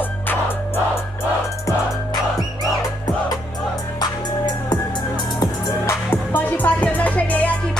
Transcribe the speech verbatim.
Pode fazer, eu já cheguei aqui